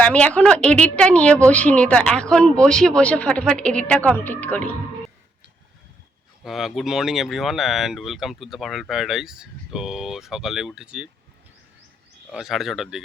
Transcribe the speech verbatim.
আমি এখনো এডিটটা নিয়ে বসিনি, তো এখন বসি, বসে ফটাফট এডিটটা কমপ্লিট করি। Good morning everyone and welcome to the purple paradise. তো সকালে উঠেছি সাড়ে ছটার দিকে।